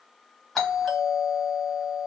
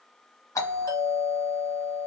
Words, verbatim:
(no speech)